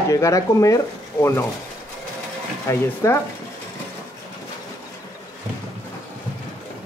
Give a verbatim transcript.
llegar a comer o no. Ahí está.